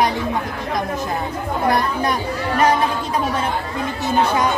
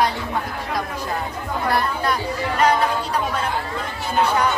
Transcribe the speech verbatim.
Aling makikita mo siya, na, na, na nakikita mo ba na Pilipino siya